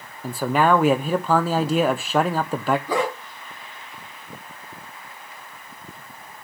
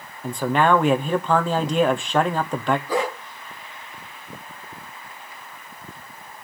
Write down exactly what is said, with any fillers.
And so now we have hit upon the idea of shutting up the back...